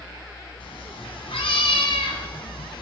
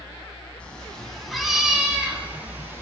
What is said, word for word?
(no speech)